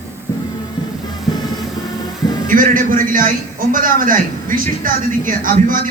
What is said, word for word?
ഇവരുടെ പുറകിലായി ഒമ്പതാമതായി വിശിഷ്ടാതിഥിക്ക് അഭിവാദ്യം